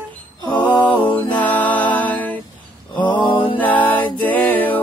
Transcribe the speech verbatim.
All night, all night, day.